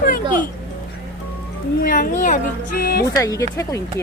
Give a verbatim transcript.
최고 인기 모양이 어딨지? 모자 이게 최고 인기.